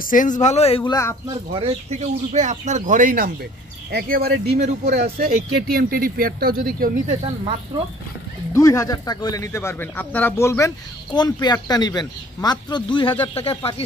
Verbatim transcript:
Sense ভালো, এগুলা আপনার ঘরের থেকে উঠবে, আপনার ঘরেই নামবে, একেবারে ডিমের উপরে আছে। এই কেটিএম টেডি পেয়ারটাও যদি কেউ নিতে চান মাত্র দুই হাজার টাকা হলে নিতে পারবেন। আপনারা বলবেন কোন পেয়ারটা নেবেন, মাত্র দুই হাজার টাকায় পাখি